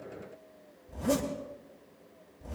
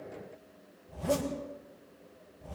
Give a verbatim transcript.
(no speech)